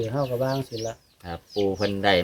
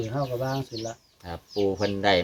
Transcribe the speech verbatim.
เฮาก็วางสิละครับปูเพิ่นได้